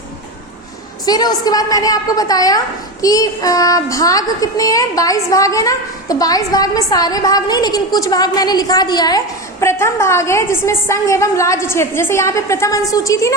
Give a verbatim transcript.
फिर उसके बाद मैंने आपको बताया कि भाग कितने हैं, बाईस भाग है ना, तो बाईस भाग में सारे भाग नहीं लेकिन कुछ भाग मैंने लिखा दिया है। प्रथम भाग है जिसमें संघ एवं राज्य क्षेत्र, जैसे यहाँ पे प्रथम अनुसूची थी ना,